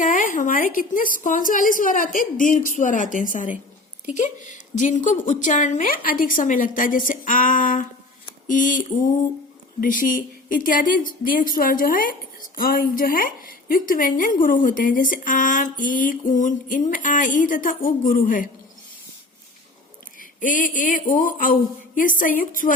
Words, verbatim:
क्या है, हमारे कितने कौन से वाले स्वर आते हैं, दीर्घ स्वर आते हैं सारे, ठीक है, जिनको उच्चारण में अधिक समय लगता है, जैसे आ, ई, उ, ऋषि इत्यादि दीर्घ स्वर जो है और जो है युक्त व्यंजन गुरु होते हैं, जैसे आम, ईक, ऊन, इनमें आ, ई तथा उ गुरु है। ए, ए, ओ, औ ये संयुक्त स्वर